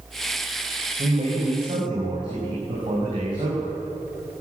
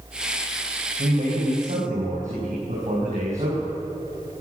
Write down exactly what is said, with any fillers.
We may need something more to eat before the day is over.